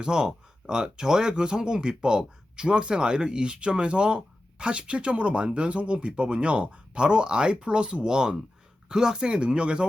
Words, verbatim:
그래서 어, 저의 그 성공 비법, 중학생 아이를 이십 점에서 팔십칠 점으로 만든 성공 비법은요, 바로 I 플러스 원, 그 학생의 능력에서